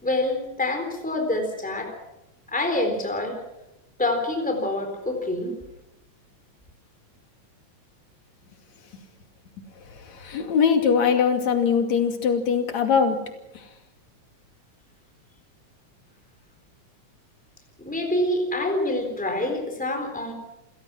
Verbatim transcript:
Well, thanks for the start. I enjoy talking about cooking. Me too, I learned some new things to think about. Maybe I will try some of